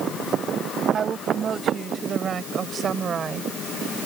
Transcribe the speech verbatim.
I will promote you to the rank of samurai.